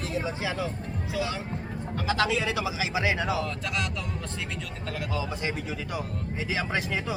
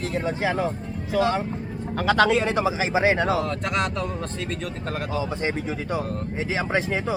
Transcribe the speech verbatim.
Tigil lang siya, no? So, ang ang katangian nito magkakaiba rin, ano? Oo, tsaka ito, mas heavy duty talaga to. Oo, mas heavy duty to. Eh di, ang price nito,